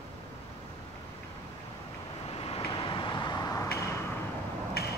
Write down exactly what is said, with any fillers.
(no speech)